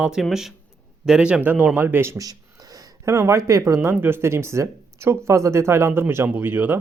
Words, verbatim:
altıymış. Derecem de normal beşmiş. Hemen white paper'ından göstereyim size. Çok fazla detaylandırmayacağım bu videoda.